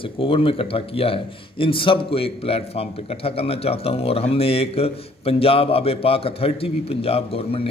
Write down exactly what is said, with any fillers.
से कोविड में इकट्ठा किया है, इन सब को एक प्लेटफॉर्म पे इकट्ठा करना चाहता हूँ। और हमने एक पंजाब आब पाक अथॉरिटी भी पंजाब गवर्नमेंट ने